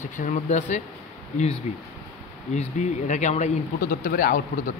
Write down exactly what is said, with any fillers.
সেকশনের মধ্যে আছে ইউএসবি ইউএসবি এটাকে আমরা ইনপুটও ধরতে পারি আউটপুটও ধরতে